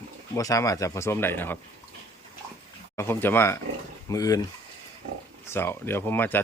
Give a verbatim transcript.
บ่สามารถจะผสมได้นะครับผมจะมามืออื่นเสาร์เดี๋ยวผมมาจัด